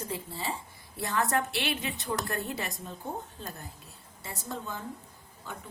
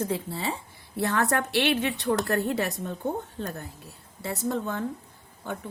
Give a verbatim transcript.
देखना है, यहाँ से आप एक डिजिट छोड़कर ही डेसिमल को लगाएंगे। डेसिमल वन और टू